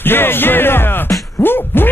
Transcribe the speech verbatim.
Yeah, yeah.